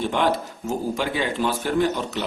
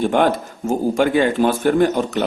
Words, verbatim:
के बाद वो ऊपर गया एटमॉस्फेयर में और